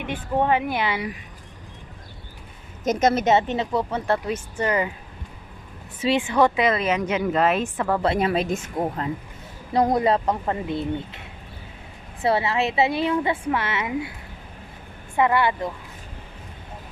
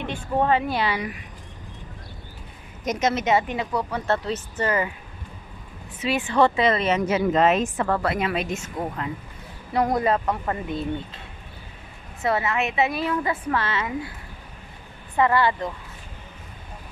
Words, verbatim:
Diskuhan yan. Diyan kami dati nagpupunta, Twister. Swiss Hotel yan dyan, guys. Sa baba niya may diskuhan. Nung wala pang pandemic. So, nakita niyo yung dasman. Sarado.